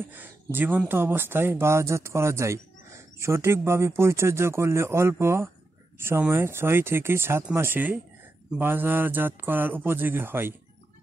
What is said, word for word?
জীবন্ত অবস্থায় বাজারজাত করা যায়। সঠিকভাবে পরিচর্যা করলে অল্প সময়ে ছয় থেকে সাত মাসে বাজারজাত করার উপযোগী হয়।